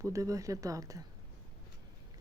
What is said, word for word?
буде виглядати.